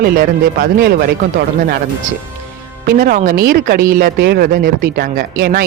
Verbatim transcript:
இருந்து பதினேழு வரைக்கும் தொடர்ந்து நடந்துச்சு. பின்னர் அவங்க நீருக்கடியில தேடுறதை நிறுத்திட்டாங்க. ஏன்னா